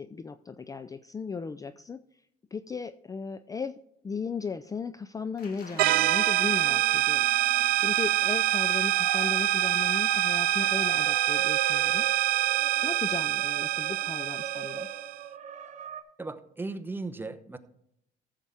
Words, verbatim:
bir noktada geleceksin, yorulacaksın. Peki, eee, ev deyince senin kafanda ne canlanıyor? Önce bunu merak ediyorum. Çünkü ev kavramı kafanda nasıl canlanıyorsa hayatına öyle adapte ediyorsun bunu. Nasıl canlanıyor mesela bu kavram sende? Ya bak ev deyince